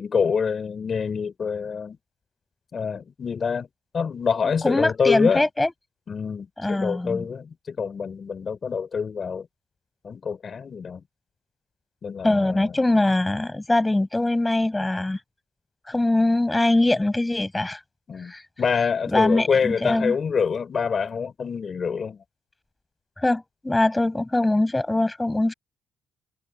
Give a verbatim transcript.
cụ rồi nghề nghiệp rồi à, gì ta, nó đòi hỏi sự Cũng mắc đầu tư tiền á. phết đấy. Ừ, sự À, đầu tư á, chứ còn mình mình đâu có đầu tư vào không câu cá gì đâu, nên là ờ, nói chung là gia đình tôi may là không ai nghiện cái gì cả. ừ. Ba Ba thường ở mẹ quê người ta theo hay uống rượu á, ba bạn không không nghiện rượu luôn. không, ba tôi cũng không uống rượu luôn, không uống